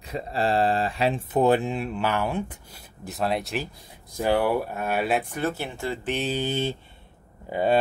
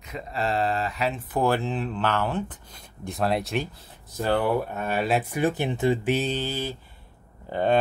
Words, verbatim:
uh, handphone mount, this one actually. So uh, let's look into the uh,